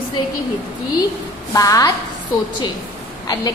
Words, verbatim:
दूसरे के हित की बात सोचे। એટલે